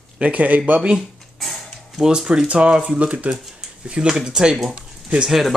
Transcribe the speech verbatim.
aka Bubby. Bull is pretty tall. If you look at the if you look at the table, his head about